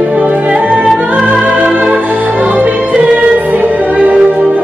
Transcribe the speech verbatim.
(no speech)